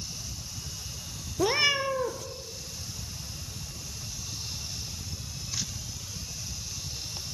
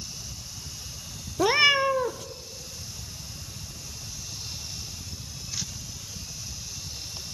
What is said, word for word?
(no speech)